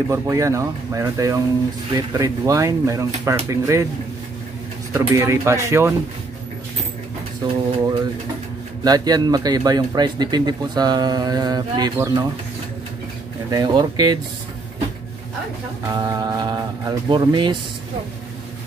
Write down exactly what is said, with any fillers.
flavor po yan, oh. Mayroon tayong sweet red wine, mayroong sparkling red, strawberry passion. So lahat yan magkaiba yung price, depende po sa flavor, no. Mayroon tayong orchids, uh, albormis,